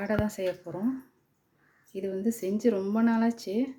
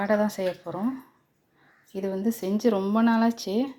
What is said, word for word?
வடை தான் செய்ய போகிறோம். இது வந்து செஞ்சு ரொம்ப நாளாச்சு.